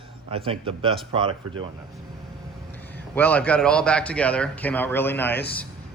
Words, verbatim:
I think, the best product for doing this. Well, I've got it all back together. Came out really nice.